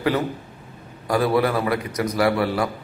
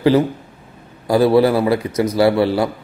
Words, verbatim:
ും അതുപോലെ നമ്മുടെ കിച്ചൺ സ്ലാബും എല്ലാം